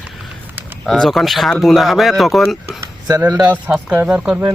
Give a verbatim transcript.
যখন সার বোনা হবে তখন চ্যানেলটা সাবস্ক্রাইব করবেন।